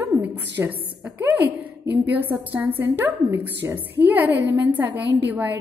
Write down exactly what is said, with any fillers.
mixtures. Okay, impure substance into mixtures. Here elements again divide